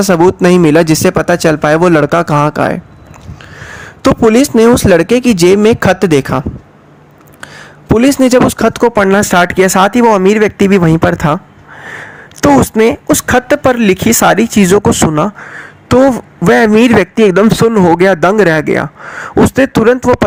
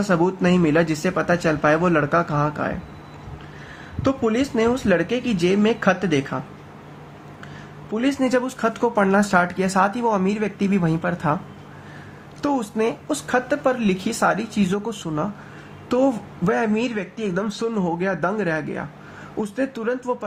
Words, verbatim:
सबूत नहीं मिला जिससे पता चल पाए वो लड़का कहाँ का है। तो पुलिस ने उस लड़के की जेब में खत देखा। पुलिस ने जब उस खत को पढ़ना स्टार्ट किया, साथ ही वो अमीर व्यक्ति भी वहीं पर था, तो उसने उस खत पर लिखी सारी चीज़ों को सुना तो वह अमीर व्यक्ति एकदम सुन्न हो गया, दंग रह गया। उसने तुरंत वो